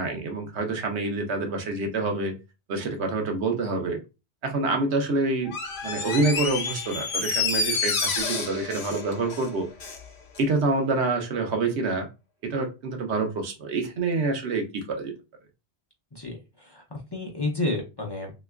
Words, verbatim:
নাই এবং হয়তো সামনে ঈদে তাদের বাসায় যেতে হবে, তাদের সাথে কথাবার্তা বলতে হবে। এখন আমি তো আসলে এই মানে অভিনয় করে অভ্যস্ত না। তাদের সামনে যে ফেক হাসি দিব, তাদের সাথে ভালো ব্যবহার করব, এটা তো আমার দ্বারা আসলে হবে কিনা, এটাও কিন্তু একটা বড় প্রশ্ন। এখানে আসলে কি করা যেতে পারে? জি। আপনি এই যে মানে